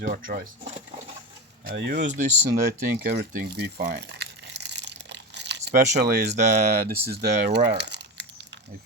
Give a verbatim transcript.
Your choice. I use this and I think everything be fine. Especially is the this is the rare. If